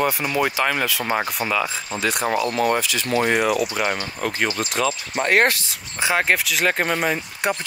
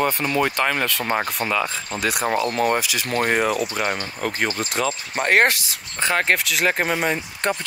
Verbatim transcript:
Even een mooie timelapse van maken vandaag. Want dit gaan we allemaal eventjes mooi uh, opruimen. Ook hier op de trap. Maar eerst ga ik eventjes lekker met mijn kappertje